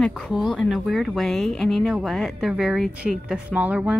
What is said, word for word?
Kind of cool in a weird way, and you know what? They're very cheap. The smaller ones